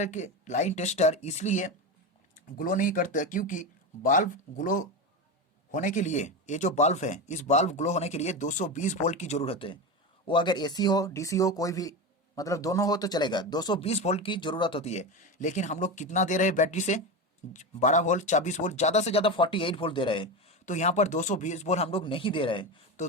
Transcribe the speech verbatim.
कि line tester इसलिए glow नहीं करते क्योंकि बल्ब ग्लो होने के लिए, ये जो बल्ब है इस बल्ब ग्लो होने के लिए दो सौ बीस वोल्ट की ज़रूरत है। वो अगर एसी हो डीसी हो कोई भी मतलब दोनों हो तो चलेगा, दो सौ बीस वोल्ट की ज़रूरत होती है। लेकिन हम लोग कितना दे रहे हैं बैटरी से, बारह वोल्ट, चौबीस वोल्ट, ज़्यादा से ज़्यादा अड़तालीस वोल्ट दे रहे हैं। तो यहाँ पर दो सौ बीस वोल्ट हम लोग नहीं दे रहे हैं। तो